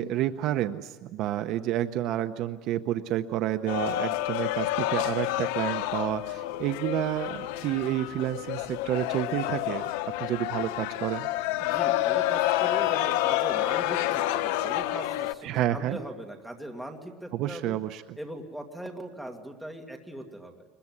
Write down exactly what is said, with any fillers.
Reference বা এই যে একজন আরেকজনকে পরিচয় করায় দেওয়া, একজনের কাছ থেকে আরেকটা ক্লায়েন্ট পাওয়া, এইগুলা কি এই ফ্রিল্যান্সিং সেক্টরে চলতেই থাকে? আপনি যদি ভালো কাজ করেন? জি, ভালো কাজ করলে দেখা যাচ্ছে কাজের মান যুক্ত হবে। সেই কাজ শুধু হ্যাঁ, হ্যাঁ। জানলে হবে না। কাজের মান ঠিক থাকতে অবশ্যই, হবে অবশ্যই। এবং কথা এবং কাজ দুটাই একই হতে হবে।